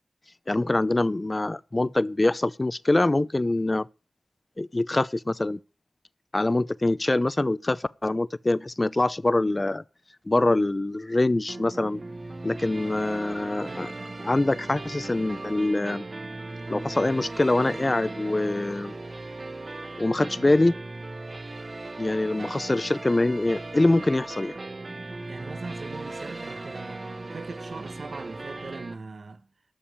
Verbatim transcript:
يعني ممكن عندنا منتج بيحصل فيه مشكلة ممكن يتخفف مثلا على منتج تاني، يتشال مثلا ويتخفف على منتج تاني بحيث ما يطلعش بره بره الرينج مثلا. لكن عندك حاسس ان لو حصل اي مشكلة وانا قاعد و... وما خدش بالي، يعني لما اخسر الشركة ملايين، ايه اللي ممكن يحصل يعني؟ يعني مثلا سبيل المثال فاكر شهر سبعة اللي فات ده لما